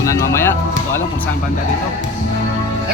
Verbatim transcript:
Mamaya, hindi ko alam kung saan banda dito.